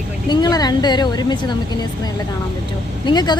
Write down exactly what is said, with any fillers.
നിങ്ങളെ രണ്ടുപേരും ഒരുമിച്ച് നമുക്കിനി സ്ക്രീനിൽ കാണാൻ പറ്റുമോ? നിങ്ങൾക്ക്